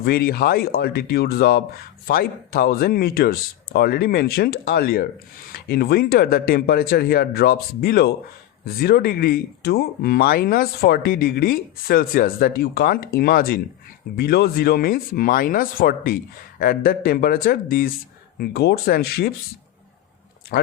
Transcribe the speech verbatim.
very high altitudes of five thousand meters, already mentioned earlier. In winter, the temperature here drops below zero degree to minus forty degree Celsius, that you can't imagine. Below zero means minus forty. At that temperature, these goats and sheep are